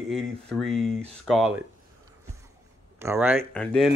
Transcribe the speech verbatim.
eighty-three Scarlet. All right, and then